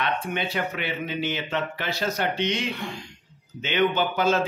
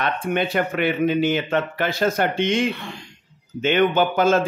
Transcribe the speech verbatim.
आत्म्याच्या प्रेरणेने येतात. कशासाठी? देव बाप्पाला